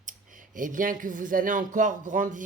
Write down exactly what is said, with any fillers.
eh bien que vous allez encore grandir.